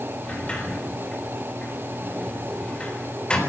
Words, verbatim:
(no speech)